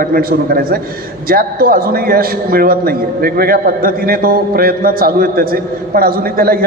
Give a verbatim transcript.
Department सुरू करायचं आहे, ज्यात तो अजूनही यश मिळवत नाही आहे. वेगवेगळ्या पद्धतीने तो प्रयत्न चालू आहेत त्याचे, पण अजूनही त्याला